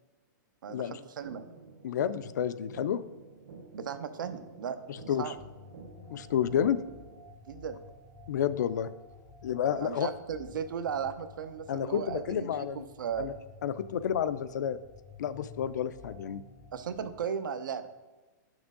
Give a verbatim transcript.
انا لا مش دخلته سينما. بجد ما شفتهاش دي، حلوه؟ بتاع احمد فهمي، لا ما شفتوش. صعب ما شفتوش جامد. جدا. بجد والله. يبقى انا لا مش عارف هو انت ازاي تقول على احمد فهمي مثلا انا ان هو كنت قد بتكلم على انريكو في. انا انا كنت بتكلم على مسلسلات. لا بص برضه اقول لك حاجه يعني. اصل انت بتقيم على اللعبه.